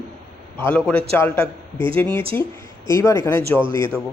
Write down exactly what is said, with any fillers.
ভালো করে চালটা ভেজে নিয়েছি। এইবার এখানে জল দিয়ে দেবো।